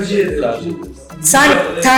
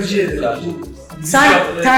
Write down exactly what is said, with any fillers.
tercih ederim. Sen